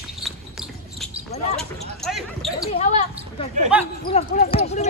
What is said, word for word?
Wala. Ay! Dali, hawak. Pulang, pulang, pulang.